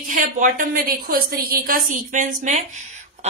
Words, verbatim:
है बॉटम में देखो इस तरीके का सीक्वेंस में